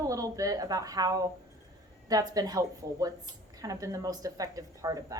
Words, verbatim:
A little bit about how that's been helpful. What's kind of been the most effective part of that?